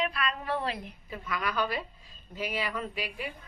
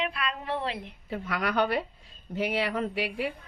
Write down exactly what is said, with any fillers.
ভাঙবো বলে তো ভাঙা হবে, ভেঙে এখন দেখবে